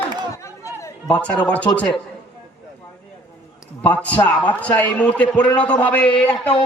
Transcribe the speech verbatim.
বাচ্চার ওভার চলছে। বাচ্চা বাচ্চা এই মুহূর্তে পরিণত ভাবে একটা